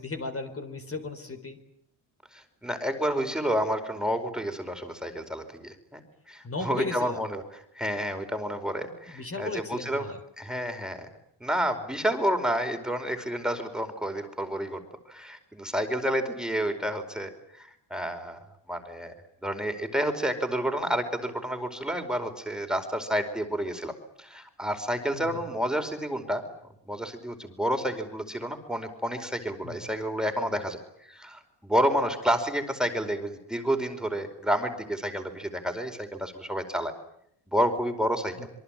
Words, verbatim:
দিয়ে বাদামি কোনো মিশ্র কোনো স্মৃতি? না একবার হইছিল আমার একটা নখ উঠে গেছিল আসলে সাইকেল চালাতে গিয়ে। হ্যাঁ? নখ উঠে ওইটা গেছিল? আমার মনে হ্যাঁ, হ্যাঁ ওইটা মনে পড়ে। বিশাল অ্যা বড় যে অ্যাক্সিডেন্ট বলছিলাম মনে হয়। হ্যাঁ, হ্যাঁ। না বিশাল বড় না। এই ধরনের অ্যাক্সিডেন্ট আসলে তখন কয়দিন পর, পরই ঘটতো। কিন্তু সাইকেল চালাইতে গিয়ে ওইটা হচ্ছে আ মানে ধরেন এ এটাই হচ্ছে একটা দুর্ঘটনা। আরেকটা দুর্ঘটনা ঘটছিল একবার হচ্ছে রাস্তার সাইড দিয়ে পড়ে গেছিলাম। আর সাইকেল চালানোর ও! মজার স্মৃতি কোনটা? মজার স্মৃতি হচ্ছে বড় সাইকেল গুলো ছিল না? ফনি ফনিক সাইকেল গুলা। হুম। এই সাইকেল গুলো এখনো দেখা যায়। বড় মানুষ ক্লাসিক একটা সাইকেল দেখবেন যে দীর্ঘদিন ধরে গ্রামের দিকে সাইকেলটা বেশি দেখা যায়। এই সাইকেলটা আসলে সবাই চালায়। বড় খুবই বড় সাইকেল। হুম।